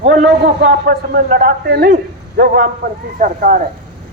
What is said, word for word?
वो लोगों को आपस में लड़ाते नहीं जो वामपंथी सरकार है।